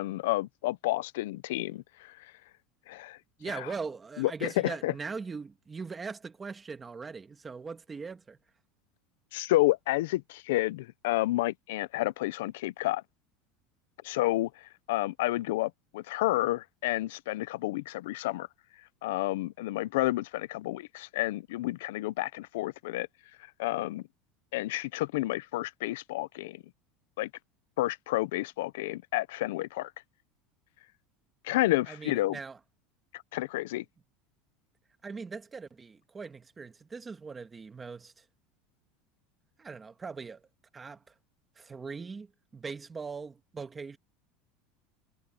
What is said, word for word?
of a Boston team. Yeah, well, I guess you got, now you, you've asked the question already. So what's the answer? So as a kid, uh, my aunt had a place on Cape Cod. So um, I would go up with her and spend a couple weeks every summer. Um, and then my brother would spend a couple weeks, and we'd kind of go back and forth with it. Um, and she took me to my first baseball game, like first pro baseball game at Fenway Park. Kind of, I mean, you know, now, kind of crazy. I mean, that's got to be quite an experience. This is one of the most, I don't know, probably a top three baseball locations